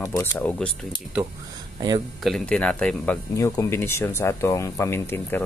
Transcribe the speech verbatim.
boss sa August twenty-two. Ayog kalimti natay bag new combination sa atong pamintin karon.